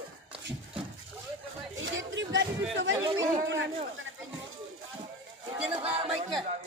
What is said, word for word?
এই যে ট্রিপ গাড়ি দিছো ভাই